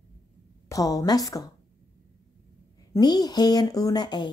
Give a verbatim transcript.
Paul Mescal. Ní héan una é.